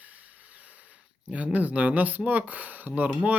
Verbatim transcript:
Я не знаю, на смак нормально.